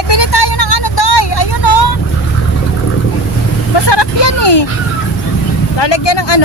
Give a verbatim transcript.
Pili tayo ng ano, Doy. Ayun, oh. Masarap yan, eh. Lalagyan ng ano.